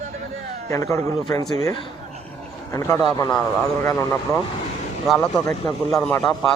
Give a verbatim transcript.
ఎండకడుగులు friends. ఇవి వెనకడ మన ఆదురుగానే ఉన్నప్పుడు రాళ్లతో కట్టిన గుళ్ళు అనమాట.